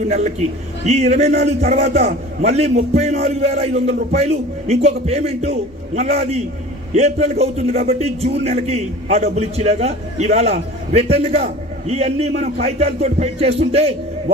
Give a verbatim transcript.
నెలలకి ఈ ఇరవై నాలుగు తర్వాత మళ్ళీ ముప్పై నాలుగు వేల ఐదు వందల రూపాయలు ఇంకొక పేమెంట్ మళ్ళీ అది ఏప్రిల్కి అవుతుంది కాబట్టి జూన్ నెలకి ఆ డబ్బులు ఇచ్చేలాగా ఇవాళ రిటర్న్ గా ఈ అన్ని మనం కాగితాలతో ఫైట్ చేస్తుంటే